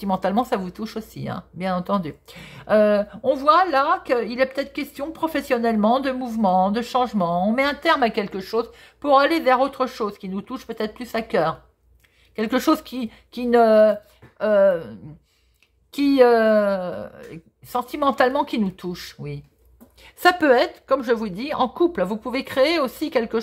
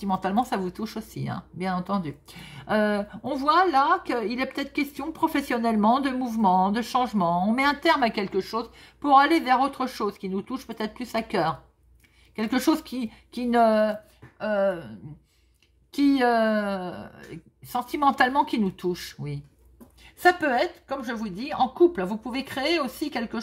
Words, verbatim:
Mentalement, ça vous touche aussi, hein, bien entendu. Euh, on voit là qu'il est peut-être question professionnellement de mouvement, de changement. On met un terme à quelque chose pour aller vers autre chose qui nous touche peut-être plus à cœur. Quelque chose qui, qui ne... Euh, qui... Euh, sentimentalement qui nous touche, oui. Ça peut être, comme je vous dis, en couple. Vous pouvez créer aussi quelque